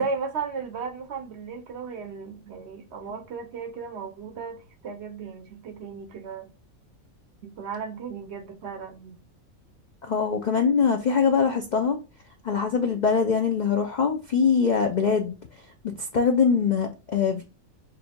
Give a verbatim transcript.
زي مثلا البلد مثلا بالليل كده، وهي ال- يعني الأنوار كده فيها كده موجودة، تحسها بجد يعني شكل تاني كده، بيكون عالم تاني بجد فعلا. اه وكمان في حاجة بقى لاحظتها على حسب البلد يعني اللي هروحها. في بلاد بتستخدم